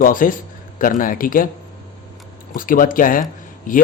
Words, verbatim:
Process करना है, ठीक है। उसके बाद क्या है, ये